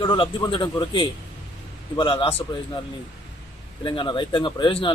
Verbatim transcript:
లబ్ధి పొందడం కొరకే ఇవాళ రాష్ట్ర ప్రయోజనాలని తెలంగాణ రైతాంగ ప్రయోజనాలు